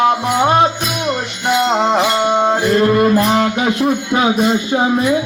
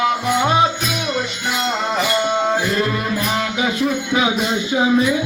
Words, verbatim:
राम कृष्ण हरे। माघ शुद्ध दशमी